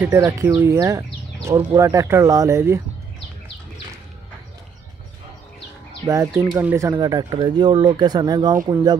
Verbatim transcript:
सीटें रखी हुई हैं और पूरा ट्रैक्टर लाल है जी। बेहतरीन कंडीशन का ट्रैक्टर है जी। और लोकेशन है गांव कुंजा